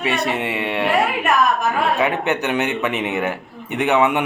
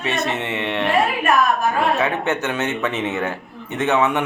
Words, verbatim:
பேசி கடுப்பேற்றுற மாரி பண்ணினுக்கிறேன். இதுக்கு வந்த